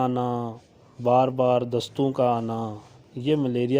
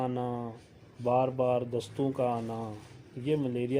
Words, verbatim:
आना, बार बार दस्तों का आना, ये मलेरिया